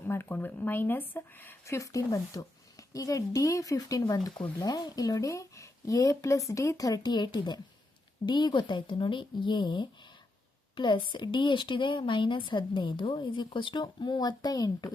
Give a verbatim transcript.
ಮಾಡ್ಕೊಂಡ್ವಿ, minus fifteen ಬಂತು. ಈಗ ಡಿ ಫಿಫ್ಟೀನ್ ಬಂದ ಕೂಡಲೇ ಇಲ್ಲಿ ನೋಡಿ A plus D thirty eight ಇದೆ. ಡಿ ಗೊತ್ತಾಯಿತು ನೋಡಿ, ಎ ಪ್ಲಸ್ ಡಿ ಎಷ್ಟಿದೆ ಮೈನಸ್ ಹದಿನೈದು ಇಸ್ ಈಕ್ವಲ್ಸ್ ಟು ಮೂವತ್ತ ಎಂಟು.